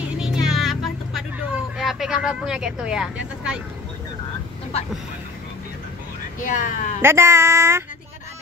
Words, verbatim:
ininya apa tempat duduk. Ya, pegang pelampungnya kayak tuh ya. Di atas kayu. Tempat. Ya. Dadah.